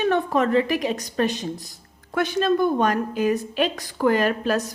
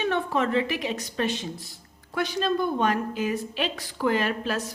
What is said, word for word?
Of quadratic expressions. Question number one is x square plus